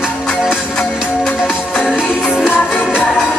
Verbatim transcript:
Feliz Navidad.